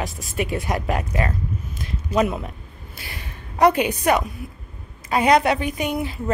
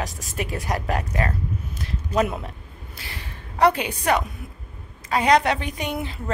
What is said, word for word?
has to stick his head back there. One moment. Okay, so I have everything ready.